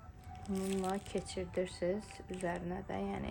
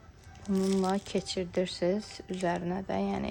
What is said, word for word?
Bununla keçirdirsiniz üzərinə də, yəni